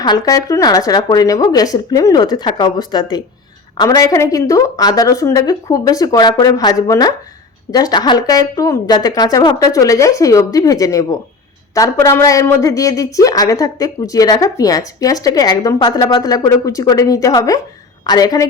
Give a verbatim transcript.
হালকা একটু নাড়াচাড়া করে নেব গ্যাসের ফ্লেম লোতে থাকা অবস্থাতে। আমরা এখানে কিন্তু আদা রসুনটাকে খুব বেশি কড়া করে ভাজবো না, জাস্ট হালকা একটু যাতে কাঁচা ভাবটা চলে যায় সেই অবধি ভেজে নেব। তারপর আমরা এর মধ্যে দিয়ে দিচ্ছি আগে থাকতে কুচিয়ে রাখা পেঁয়াজ। পেঁয়াজটাকে একদম পাতলা পাতলা করে কুচি করে নিতে হবে। আর এখানে